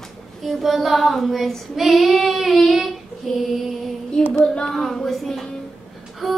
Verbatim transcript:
You belong with me. You belong with me.